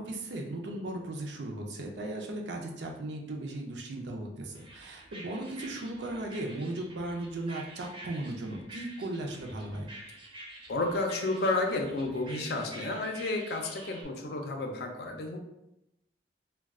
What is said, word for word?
অফিসে নতুন বড় প্রজেক্ট শুরু হচ্ছে, তাই আসলে কাজের চাপ নিয়ে একটু বেশি দুশ্চিন্তাও হতেছে। তো বড় কিছু শুরু করার আগে মনোযোগ বাড়ানোর জন্য আর চাপ কমানোর জন্য কি করলে আসলে ভালো হয়? বড় কাজ শুরু করার আগে এরকম গভীর শ্বাস নেওয়া আর যে কাজটাকে এরকম ছোট ধাপে ভাগ করা, এটা